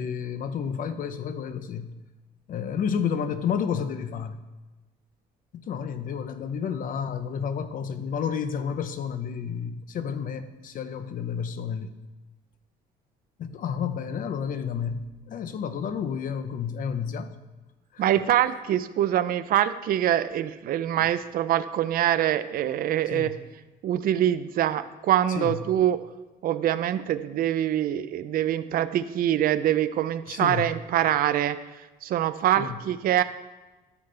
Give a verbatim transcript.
E, ma tu fai questo, fai quello, sì. Eh, lui subito mi ha detto, ma tu cosa devi fare? Ho detto, no, niente, io voglio andare a vivere là, vorrei fare qualcosa che mi valorizza come persona lì, sia per me, sia agli occhi delle persone lì. Ho detto, ah, va bene, allora vieni da me. Eh, sono andato da lui e ho iniziato. Ma i falchi, scusami, i falchi che il, il maestro falconiere eh, sì. eh, utilizza quando sì, tu ovviamente ti devi, devi impratichire, devi cominciare sì. a imparare, sono falchi sì. che